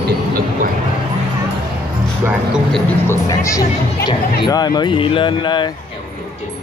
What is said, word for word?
hình ấn quang. Đoàn công hình đức Phật Đản Sinh trang nghiêm. Rồi mời quý vị lên